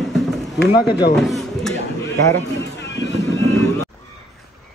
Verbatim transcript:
तू ना का जाऊ काय